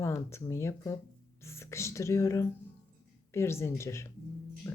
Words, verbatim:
bantımı yapıp sıkıştırıyorum. Bir zincir.